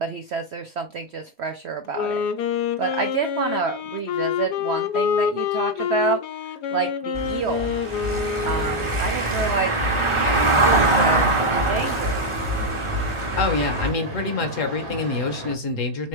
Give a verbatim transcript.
but he says there's something just fresher about it. But I did want to revisit one thing that you talked about, like the eel. Um, I didn't realize it was uh, endangered. Oh yeah, I mean pretty much everything in the ocean is endangered